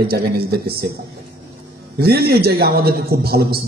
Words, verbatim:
এই জায়গায় নিজেদেরকে সেভ রাখবেন। রিয়েলি এই জায়গায় আমাদেরকে খুব ভালো